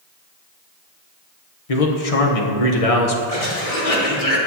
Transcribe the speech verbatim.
You look charming, greeted Alice with that.